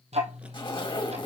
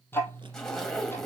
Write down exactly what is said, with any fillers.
(no speech)